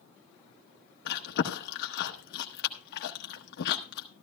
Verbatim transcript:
(no speech)